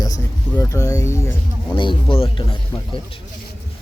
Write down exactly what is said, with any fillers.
আছে পুরোটাই অনেক বড় একটা নাইট মার্কেট।